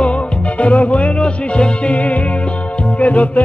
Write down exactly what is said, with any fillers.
pero es bueno así sentir que yo te